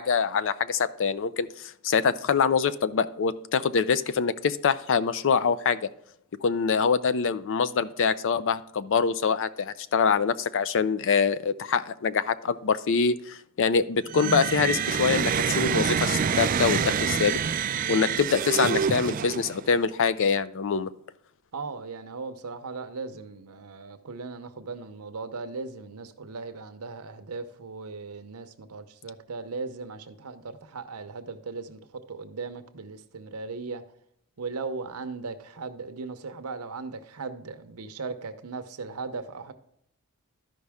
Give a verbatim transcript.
على حاجه ثابته، يعني ممكن ساعتها تتخلى عن وظيفتك بقى وتاخد الريسك في انك تفتح مشروع او حاجه يكون هو ده المصدر بتاعك، سواء بقى هتكبره سواء هتشتغل على نفسك عشان تحقق نجاحات اكبر فيه. يعني بتكون بقى فيها ريسك شويه انك تسيب الوظيفه الثابته والدخل الثابت وانك تبدا تسعى انك تعمل بيزنس او تعمل حاجه يعني عموما. اه يعني هو بصراحة لا لازم آه، كلنا ناخد بالنا من الموضوع ده. لازم الناس كلها يبقى عندها أهداف، والناس ما تقعدش ساكتة. لازم عشان تقدر تحقق الهدف ده لازم تحطه قدامك بالاستمرارية. ولو عندك حد، دي نصيحة بقى، لو عندك حد بيشاركك نفس الهدف أو